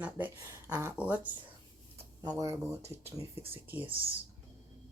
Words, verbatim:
not there. Uh, oats, don't worry about it. Me fix the case.